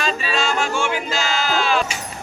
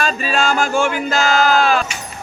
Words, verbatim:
Srirama Govinda.